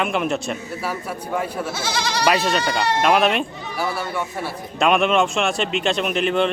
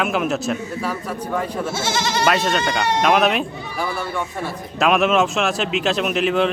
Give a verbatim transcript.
দাম কেমন যাচ্ছেন? দাম চাচ্ছি বাইশ হাজার টাকা। বাইশ হাজার টাকা। দামাদামি দামাদামির অপশন আছে। দামাদামির অপশন আছে। বিকাশ এবং ডেলিভারি